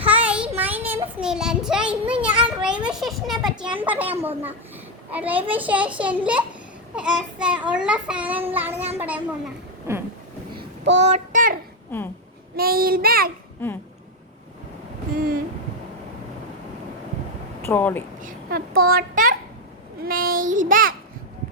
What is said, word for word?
Hi, my name is നീലഞ്ച. ഇന്ന് ഞാൻ railway സ്റ്റേഷനെ പറ്റിയാണ് പറയാൻ പോകുന്നത്. റെയിൽവേ സ്റ്റേഷനിൽ ഉള്ള സാധനങ്ങളാണ് ഞാൻ പറയാൻ പോകുന്നത്. Porter, mail bag, trolley. Porter, mail bag,